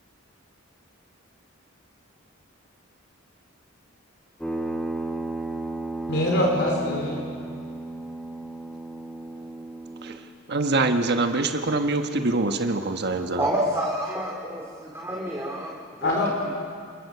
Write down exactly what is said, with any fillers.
مهران هستی؟ من زنگ میزنم بهش میکنم میفته بیرون، واسه نمیخوام زنگ بزنم. آقا سلام، صدا من میاد؟